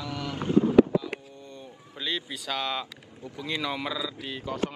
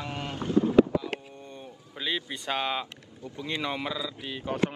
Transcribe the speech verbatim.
Yang mau beli bisa hubungi nomor di nol